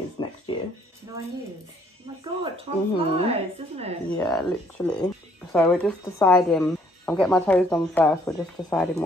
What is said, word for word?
It's next year. Nine years. Oh my god, time mm-hmm. flies, doesn't it? Yeah, literally. So we're just deciding. I'll get my toes done first. We're just deciding what